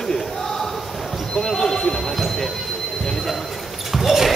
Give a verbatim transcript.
いっこめのゴールすぐなくなっちゃってやめちゃいました。